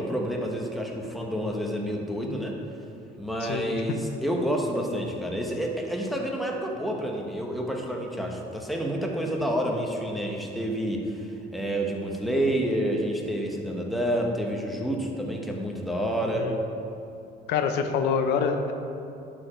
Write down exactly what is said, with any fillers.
problema, às vezes, que eu acho que o fandom, às vezes, é meio doido, né? Mas Sim. eu gosto bastante, cara. Esse, é, a gente tá vendo uma época boa pra anime, eu, eu particularmente acho. Tá saindo muita coisa da hora mainstream, né? A gente teve é, o Demon Slayer, a gente teve esse Dandadan, teve Jujutsu também, que é muito da hora. Cara, você falou agora...